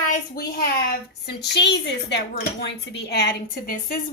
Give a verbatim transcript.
Guys, we have some cheeses that we're going to be adding to this as